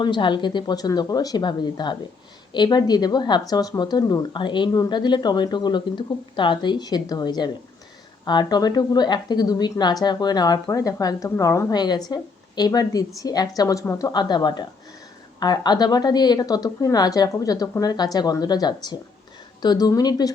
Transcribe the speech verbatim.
কম ঝাল খেতে পছন্দ করো সেভাবে দিতে হবে। এবার দিয়ে দেবো হাফ চামচ মতো নুন, আর এই নুনটা দিলে টমেটোগুলো কিন্তু খুব তাড়াতাড়ি সেদ্ধ হয়ে যাবে। আর টমেটোগুলো এক থেকে দু মিনিট নাড়াচাড়া করে নেওয়ার পরে দেখো একদম নরম হয়ে গেছে। এবার দিচ্ছি এক চামচ মতো আদা বাটা, আর আদা বাটা দিয়ে এটা ততক্ষণ নাড়াচাড়া করবো যতক্ষণ আর কাঁচা গন্ধটা যাচ্ছে। তো দু মিনিট বেশ